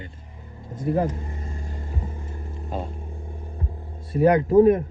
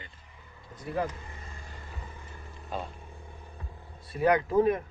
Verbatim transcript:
Tá desligado? Ó. Se ligar túnel.